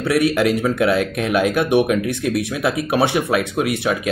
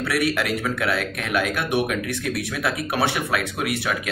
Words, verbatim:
temporary arrangement कराए कहलाएगा दो कंट्रीज के बीच में, ताकि कमर्शियल फ्लाइट्स को रीस्टार्ट किया